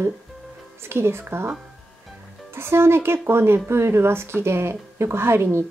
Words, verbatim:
好きですか？私はね結構ねプールは好きでよく入りに行っ